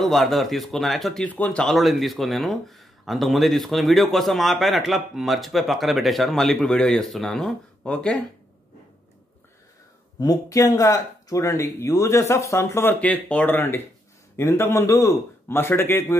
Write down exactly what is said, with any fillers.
వారి దగ్గర తీసుకున్నాను. యాక్చువల్ తీసుకొని చాలా రోజులు తీసుకొని నేను అంతకుముందే తీసుకున్నాను. వీడియో కోసం ఆపాను, అట్లా మర్చిపోయి పక్కన పెట్టేశాను. మళ్ళీ ఇప్పుడు వీడియో చేస్తున్నాను. ఓకే, ముఖ్యంగా చూడండి uses of sunflower cake powder అండి. నేను ఇంతకుముందు మస్టర్డ్ కేక్